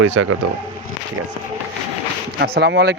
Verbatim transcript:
পরিচয় করে দেবো। ঠিক আছে, আসসালামু আলাইকুম।